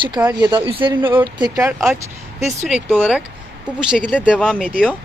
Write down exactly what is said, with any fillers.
çıkar ya da üzerini ört, tekrar aç ve sürekli olarak bu bu şekilde devam ediyor.